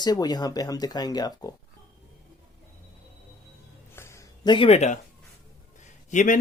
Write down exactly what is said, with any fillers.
से वो यहाँ पे हम दिखाएंगे आपको। देखिए बेटा, ये मैंने